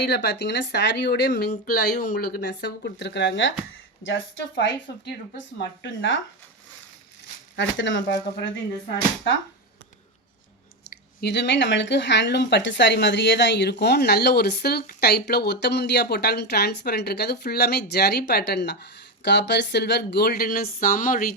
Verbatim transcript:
இதில் பார்த்தீங்கன்னா சாரியோட மிங்கிளாயும் உங்களுக்கு நெசவு கொடுத்துருக்குறாங்க. ஜஸ்ட்டு ஃபைவ் ஃபிஃப்டி ருபீஸ் மட்டும்தான். அடுத்து நம்ம பார்க்க போகிறது இந்த சாரீ தான். இதுவுமே நம்மளுக்கு ஹேண்ட்லூம் பட்டு சாரி மாதிரியே தான் இருக்கும். நல்ல ஒரு சில்க் டைப்பில் ஒத்த முந்தியாக போட்டாலும் டிரான்ஸ்பரண்ட் இருக்காது. ஃபுல்லாமே ஜரி பேட்டர்ன் தான். காப்பர், சில்வர், கோல்டுன்னு செம்ம